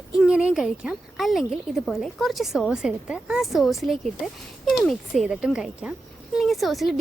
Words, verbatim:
ഇങ്ങനെയും കഴിക്കാം. അല്ലെങ്കിൽ ഇതുപോലെ കുറച്ച് സോസ് എടുത്ത് ആ സോസിലേക്കിട്ട് ഇത് മിക്സ് ചെയ്തിട്ടും കഴിക്കാം. അല്ലെങ്കിൽ സോസിൽ